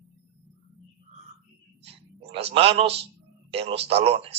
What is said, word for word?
en las manos, en los talones.